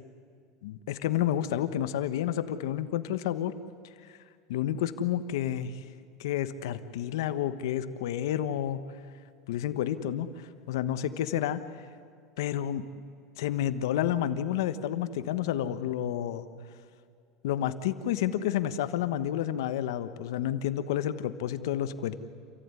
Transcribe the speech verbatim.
Es que a mí no me gusta algo que no sabe bien, o sea, porque no le encuentro el sabor. Lo único es como que, que es cartílago, que es cuero, pues dicen cueritos, ¿no? O sea, no sé qué será, pero se me dobla la mandíbula de estarlo masticando, o sea, lo, lo, lo mastico y siento que se me zafa la mandíbula, se me va de lado, pues, o sea, no entiendo cuál es el propósito de los cueritos.